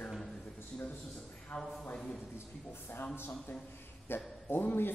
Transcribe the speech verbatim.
This, you know, this was a powerful idea that these people found something that only